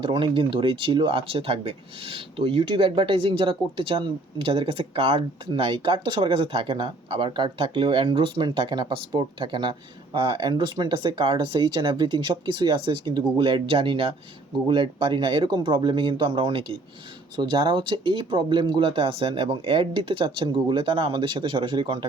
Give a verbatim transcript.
অনেক দিন ধরেই ছিল, আছে, থাকবে। তো ইউটিউব অ্যাডভার্টাইজিং যারা করতে চান, যাদের কাছে কার্ড নাই, কার্ড তো সবার কাছে থাকে না, আবার কার্ড থাকলেও এন্ডোর্সমেন্ট থাকে না, পাসপোর্ট থাকে না, এন্ডোর্সমেন্ট আছে, কার্ড আছে, ইচ অ্যান্ড এভরিথিং সব কিছুই আছে, কিন্তু গুগল অ্যাড জানি না, গুগল অ্যাড পারি না, এরকম প্রবলেমে কিন্তু আমরা অনেকেই। সো যারা হচ্ছে এই প্রবলেমগুলোতে আছেন এবং অ্যাড দিতে চাচ্ছেন গুগলে, তারা আমাদের সাথে সরাসরি কন্ট্যাক্ট